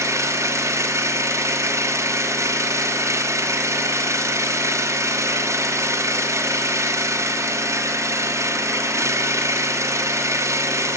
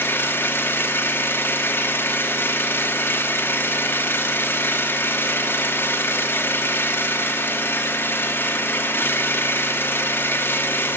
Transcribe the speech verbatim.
(no speech)